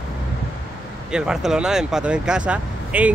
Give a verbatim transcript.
Y el Barcelona empató en casa. En